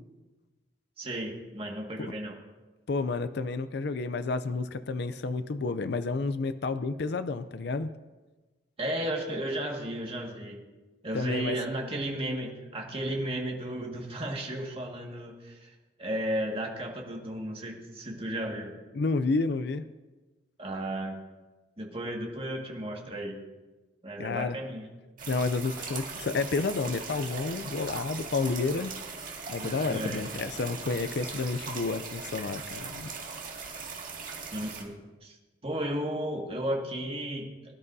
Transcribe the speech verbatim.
Sei, mas nunca joguei não. Pô, mano, eu também nunca joguei, mas as músicas também são muito boas, velho. Mas é uns metal bem pesadão, tá ligado? É, eu acho que eu já vi, eu já vi. Eu Também, vi mas. naquele meme, aquele meme do, do Pacheu falando é, da capa do Doom, não sei se tu já viu. Não vi, não vi. Ah, depois, depois eu te mostro aí. Mas é Cara. bacaninha. Não, mas as músicas são muito. É pesadão, metalzão, bolado, pauleira. Mas é da hora também. É, Essa é uma conhe- conhecidamente boa, assim, sonora, cara. sim, sim. Pô, eu, eu aqui.